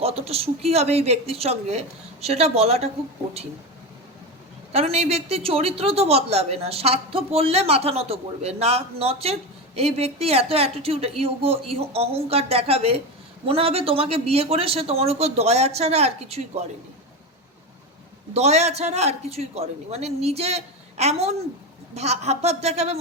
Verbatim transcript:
কতটা সুখী হবে এই ব্যক্তির সঙ্গে সেটা বলাটা খুব কঠিন, কারণ এই ব্যক্তির চরিত্র তো বদলাবে না, স্বার্থ পড়লে মাথা নত করবে না, নচেত এই ব্যক্তি এত অ্যাটিটিউড ইগো অহংকার দেখাবে, মনে হবে তোমাকে বিয়ে করে সে তোমার উপর দয়া ছাড়া আর কিছুই করেনি, দয়া ছাড়া আর কিছুই করেনি, মানে নিজে এমন ভাব ভাব দেখাবে